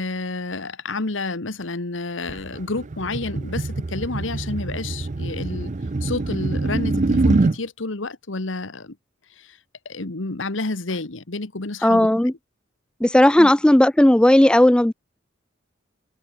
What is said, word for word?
آآ عاملة مثلًا جروب معيّن بس تتكلموا عليه عشان ما يبقاش ي ال صوت ال رنة التليفون كتير طول الوقت والّا آمم عاملاها إزاي بينِك وبين أصحابِك؟ آه، بصراحة أنا إمم. أصلًا باقفل موبايلي أول ما ب